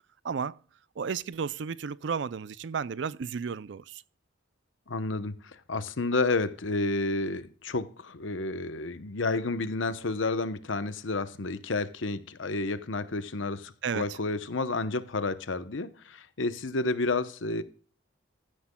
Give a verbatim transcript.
Ama o eski dostluğu bir türlü kuramadığımız için ben de biraz üzülüyorum doğrusu. Anladım. Aslında evet, eee, çok, eee, yaygın bilinen sözlerden bir tanesidir aslında. İki erkek, eee, yakın arkadaşın arası kolay Evet. kolay açılmaz, anca para açar diye. Eee, sizde de biraz, eee